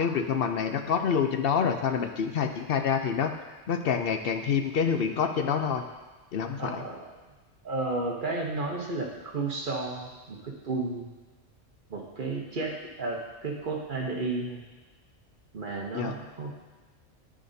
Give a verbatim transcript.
cái recommend này nó code nó lưu trên đó rồi sau này mình triển khai triển khai ra thì nó nó càng ngày càng thêm cái thư viện code trên đó thôi, vậy là không phải. Ờ, cái em nói sẽ là Crusoe, một cái tool, một cái chat, uh, cái code i đê e mà nó yeah.